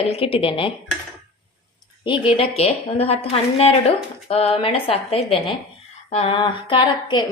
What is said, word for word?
ಇಟ್ಟಿದ್ದೇನೆ. ಈಗ ಇದಕ್ಕೆ ಒಂದು ಹತ್ತು ಹನ್ನೆರಡು ಮೆಣಸು ಹಾಕ್ತಾ ಇದ್ದೇನೆ. ಖಾರಕ್ಕೆ